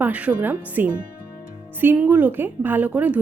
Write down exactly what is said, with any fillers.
পাঁচশো গ্রাম সিম। সিমগুলোকে ভালো করে ধুয়ে